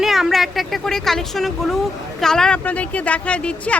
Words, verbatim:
আমরা একটা একটা করে কালেকশনগুলো কালার আপনাদেরকে দেখায় দিচ্ছি।